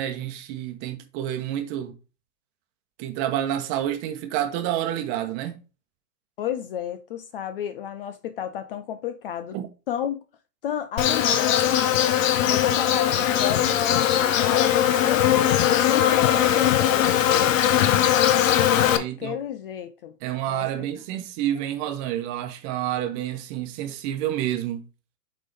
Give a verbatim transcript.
A gente tem que correr muito. Quem trabalha na saúde tem que ficar toda hora ligado, né? Pois é, tu sabe, lá no hospital tá tão complicado, tão, tão, assim, eu tô trabalhando agora no hospital e meu Deus, Eita, daquele jeito. é uma área bem sensível, hein, Rosângela? Eu acho que é uma área bem, assim, sensível mesmo.